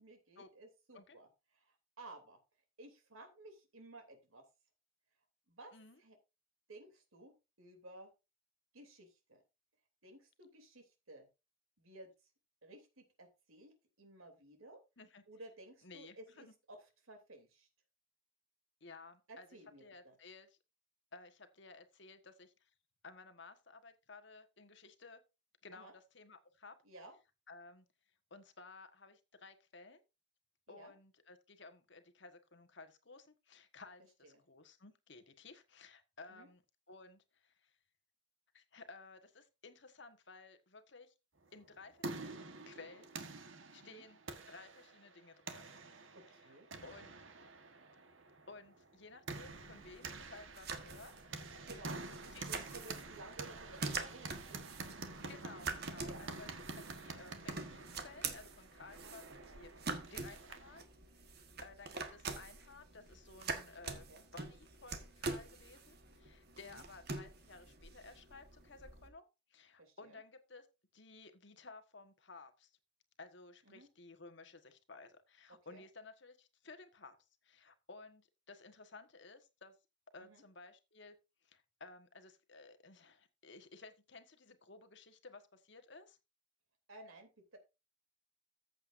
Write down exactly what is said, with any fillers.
Mir geht O es okay. super. Aber ich frage mich immer etwas. Was Mhm. hä denkst du über Geschichte? Denkst du, Geschichte wird richtig erzählt immer wieder oder denkst du, Ne. es ist oft verfälscht? Ja, also ich Erzähl habe mir dir ja bitte. erzählt äh, ich habe dir ja erzählt, dass ich an meiner Masterarbeit grade in Geschichte genau Aha. das Thema auch habe. Ja. Ähm, und zwar habe ich drei Quellen Ja. und es geht ja um g die Kaiserkrönung Karl des Großen Karls des Verstehe. Großen, Genitiv. Mhm. Ähm, und äh, das ist interessant, weil wirklich in drei verschiedenen Quellen stehen drei verschiedene Dinge drin. Okay. Und und je nachdem, von wem ich halt was höre, Genau. steht So so wie lange man darüber redet. Genau, genau. Also, es gibt halt die, äh, männlichen Quellen, also von Karl quasi die direkten Quellen. Äh, dann gibt es Einhard, das ist so 'n, äh, Ja. Buddy von Karl gewesen, der aber Mhm. dreißig Jahre später erst schreibt zur Kaiserkrönung. Und dann Verstehe. gibt es die Vita vom Papst, also sprich Mhm. die römische Sichtweise. Und die Okay. ist dann natürlich für den Papst. Und das Interessante ist, dass, äh, Mhm. zum Beispiel, ähm also es äh, ich ich weiß nicht, kennst du diese grobe Geschichte, was passiert ist? Äh, nein, bitte.